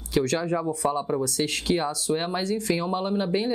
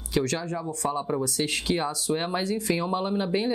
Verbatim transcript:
que eu já já vou falar para vocês que aço é, mas enfim, é uma lâmina bem